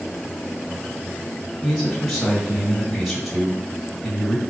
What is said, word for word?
Ease it for side cleaning in a piece or two, and you